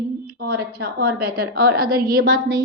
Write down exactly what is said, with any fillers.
और अच्छा और बेटर। और अगर ये बात नहीं